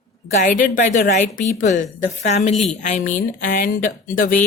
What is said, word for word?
guided by the right people, the family, I mean, and the way